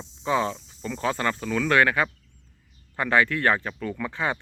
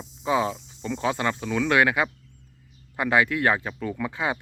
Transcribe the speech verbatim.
ก็ผมขอสนับสนุนเลยนะครับท่านใดที่อยากจะปลูกมะค่า